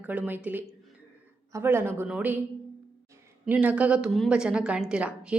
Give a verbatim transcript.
ಕಳು ಮೈಥಿಲಿ. ಅವಳ ನಗು ನೋಡಿ, ನೀವು ನಕ್ಕಾಗ ತುಂಬ ಚೆನ್ನಾಗಿ ಕಾಣ್ತೀರಾ,